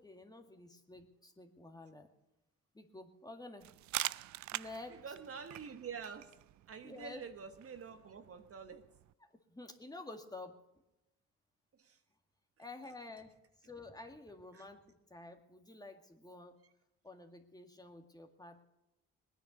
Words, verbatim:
enough with the snake snake wahala. Biko, gonna Because next. na only you dey house and you dey Yes. Lagos, may you no comot from toilet. You know go stop. uh So are you a romantic type? Would you like to go on, on a vacation with your partner?